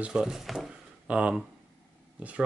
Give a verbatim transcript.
But um, the throw